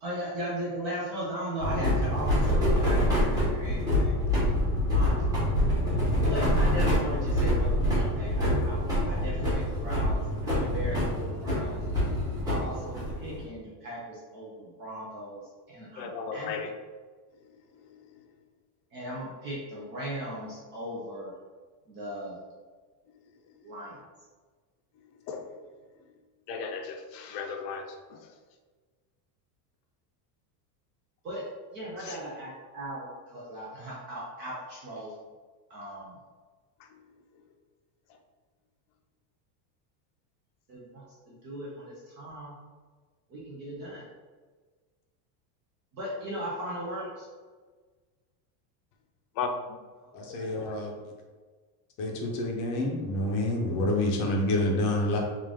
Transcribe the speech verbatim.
Oh, y'all, y'all did the last ones. I don't know. I got cut off. Well, I definitely want to say, okay, I, I, I definitely picked the Browns. I'm very good with the Browns. I'm also picking the Packers over the Broncos, and I'm actually, and I'm gonna pick the Rams over the Lions. I got that too. Rams over Lions. But yeah, I got an out, out, out, outro. Um, if it wants to do it when it's time, we can get it done. But you know, our final words. I say, uh, stay true to the game. You know what I mean? What are we trying to get it done?